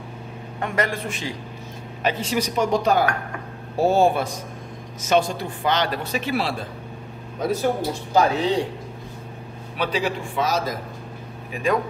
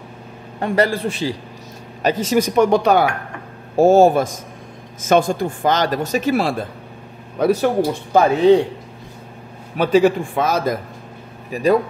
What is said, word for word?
É um belo sushi. Aqui em cima você pode botar ovas, salsa trufada, você que manda. Vai do seu gosto, parê, manteiga trufada, entendeu?